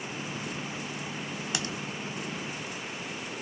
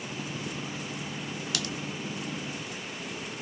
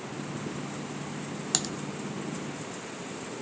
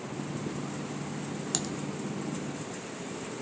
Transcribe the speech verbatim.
(no speech)